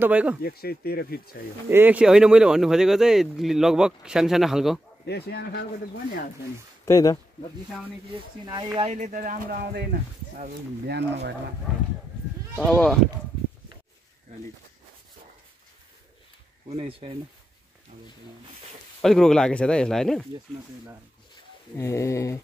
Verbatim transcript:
तपाईको एक सय तेह्र फिट छ यो एक सय होइन मैले भन्नु खोजेको चाहिँ लगभग सानो सानो खालको ए सानो खालको त बनिहाल्छ नि त्यही त दिसाउने कि एकछिन आइ अहिले त राम्रो आउँदैन अब ध्यान नभएर अब अलिक कुनै छैन अब अलिक रोग लागेछ त यसलाई हैन यसमा चाहिँ लाग्यो ए